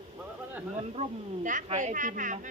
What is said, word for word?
เหมือนร่มขายไอติมนะ